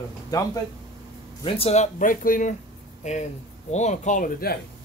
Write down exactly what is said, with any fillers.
Dump it, rinse it out, brake cleaner, and we're going to call it a day.